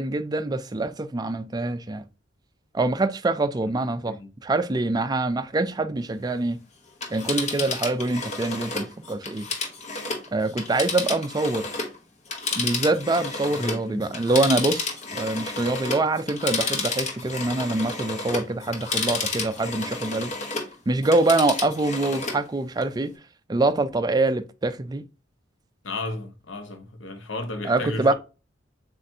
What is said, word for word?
جدا، بس للاسف ما عملتهاش يعني، او ما خدتش فيها خطوه بمعنى صح. مش عارف ليه، ما ح- ما كانش حد بيشجعني. كان كل كده اللي حواليا بيقول لي انت بتعمل ايه، انت بتفكر في ايه. آه كنت عايز ابقى مصور، بالذات بقى مصور رياضي بقى، اللي هو انا بص، آه مش رياضي، اللي هو عارف انت، بحب احس كده ان انا لما اخد اصور كده حد اخد لقطه كده وحد مش واخد باله. مش جو بقى انا اوقفهم ويضحكوا ومش عارف ايه، اللقطه الطبيعيه اللي بتتاخد دي. عظمة عظمة، الحوار ده انا بيحتاج كنت بقى، ذوق.